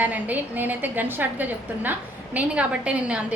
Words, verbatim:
అండి నేనైతే గన్ షాట్గా చెప్తున్నా, నేను కాబట్టి నేను అంది